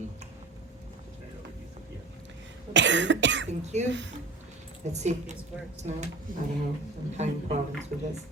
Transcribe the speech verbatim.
Okay, thank you. Let's see if this works now. I don't know. I'm having problems with this.